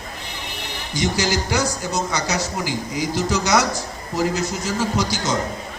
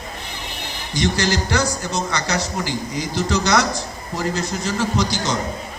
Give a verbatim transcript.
Eucalyptus এবং আকাশমণি এই দুটো গাছ পরিবেশের জন্য ক্ষতিকর।